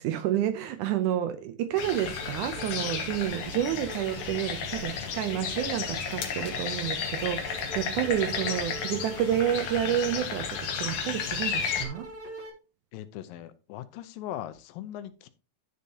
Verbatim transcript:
すよね。あの、いかがですか？そのジムにジムに通ってみると、多分機械マシンなんか使ってると思うんですけど、やっぱりその自宅でやるのとはちょっと違ったりするんですか？えっとですね、私はそんなにき